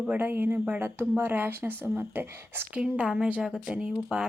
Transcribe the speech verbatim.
ಬೇಡ ಏನು ಬೇಡ ತುಂಬ ರ್ಯಾಶ್ನೆಸ್ಸು ಮತ್ತು ಸ್ಕಿನ್ ಡ್ಯಾಮೇಜ್ ಆಗುತ್ತೆ ನೀವು ಪಾರ್ಲರ್